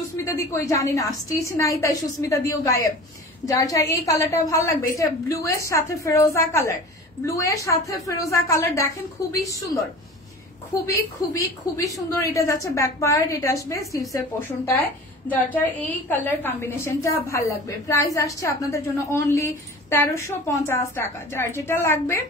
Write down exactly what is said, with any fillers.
সুস্মিতা দি কই জানি না, স্টিচ নাই তাই সুস্মিতা দিও গায়েব। যার চাই এই কালারটা ভালো লাগবে, এটা ব্লু এর সাথে ফিরোজা কালার, ব্লু এর সাথে ফিরোজা কালার দেখেন খুবই সুন্দর, খুবই খুবই খুবই সুন্দর। এটা যাচ্ছে ব্যাক পার্ট, এটা আসবে স্লিভস এর পোর্শনটায়। যারটার এই কালার কম্বিনেশনটা ভাল লাগবে। প্রাইস আসছে আপনাদের জন্য অনলি তেরোশো পঞ্চাশ টাকা। যার যেটা লাগবে